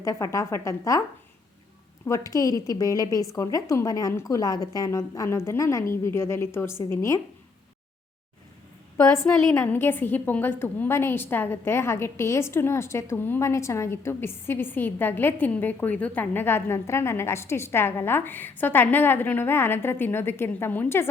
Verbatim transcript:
ಮತ್ತು ಫಟಾಫಟ್ ಅಂತ ಒಟ್ಟಿಗೆ ಈ ರೀತಿ ಬೇಳೆ ಬೇಯಿಸ್ಕೊಂಡ್ರೆ ತುಂಬಾ ಅನುಕೂಲ ಆಗುತ್ತೆ ಅನ್ನೋದು ಅನ್ನೋದನ್ನು ನಾನು ಈ ವಿಡಿಯೋದಲ್ಲಿ ತೋರಿಸಿದ್ದೀನಿ. ಪರ್ಸ್ನಲಿ ನನಗೆ ಸಿಹಿ ಪೊಂಗಲ್ ತುಂಬಾ ಇಷ್ಟ ಆಗುತ್ತೆ. ಹಾಗೆ ಟೇಸ್ಟೂ ಅಷ್ಟೇ ತುಂಬಾ ಚೆನ್ನಾಗಿತ್ತು. ಬಿಸಿ ಬಿಸಿ ಇದ್ದಾಗಲೇ ತಿನ್ನಬೇಕು. ಇದು ತಣ್ಣಗಾದ ನಂತರ ನನಗೆ ಅಷ್ಟು ಇಷ್ಟ ಆಗಲ್ಲ. ಸೊ ತಣ್ಣಗಾದ್ರೂ ಆನಂತರ ತಿನ್ನೋದಕ್ಕಿಂತ ಮುಂಚೆ